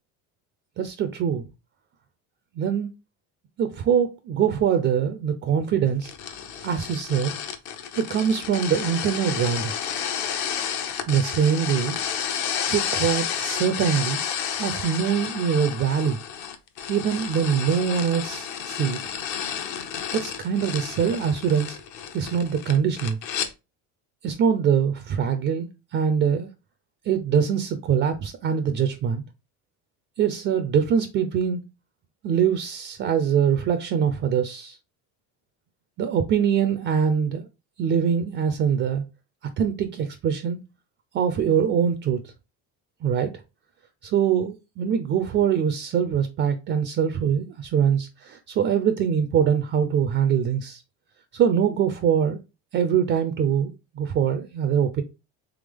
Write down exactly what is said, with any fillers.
That's the true. Then the folk go for the, the confidence, as you said, it comes from the internal ground. In the same way, to quite certainly of knowing your value, even when no one else sees. That's kind of the self-assurance is not the conditioning. It's not the fragile and uh, it doesn't collapse under the judgment. It's a difference between lives as a reflection of others, the opinion and living as an the authentic expression of your own truth, right? So when we go for your self-respect and self-assurance, so everything important how to handle things. So no go for every time to go for other opinion